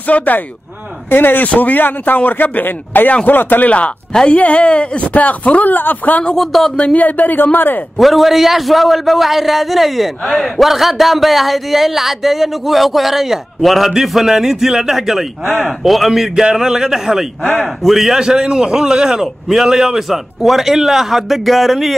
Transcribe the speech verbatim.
soo daayo inay suubiyaan intaan war ka bixin ayaan kula tali lahaa hayehe istaaqfirullah afkaan ugu doodnay miyay bariga mare warwariyaashu awalba waxay raadinayeen warqadan bay ahayd in la cadeeyo ninku wuxuu ku xiran yahay war hadii fanaaniintii la dhax galay oo amiir gaarna laga dhaxlay wariyaashana in wuxuun laga helo miyaa la yaabaysaan war ilaa hadda gaarani